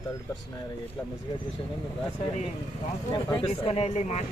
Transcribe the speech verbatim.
third person ఎట్లా misguide చేసేది మీరు రాసి